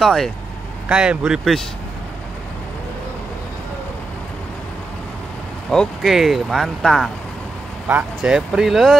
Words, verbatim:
tok e. Kae mburi bis. Oke, mantap. Pak Jepri lho.